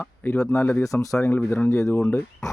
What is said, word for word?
ഇരുപത്തിനാലിലധികം സംസ്ഥാനങ്ങളിൽ വിതരണം ചെയ്തുകൊണ്ട്